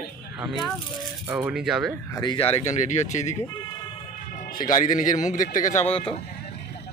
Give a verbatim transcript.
আমি উনি যাবে। আর এই যে আরেকজন রেডি হচ্ছে এইদিকে, সে গাড়িতে নিজের মুখ দেখতে গেছে আপাতত।